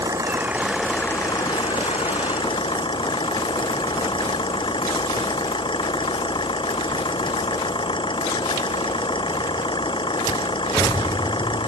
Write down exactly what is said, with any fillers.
(no speech)